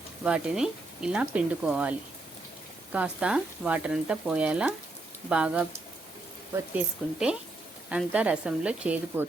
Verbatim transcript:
వాటిని ఇలా పిండుకోవాలి. కాస్త వాటర్ అంతా పోయేలా బాగా ఒత్తేసుకుంటే అంతా రసంలో చేదిపోతుంది.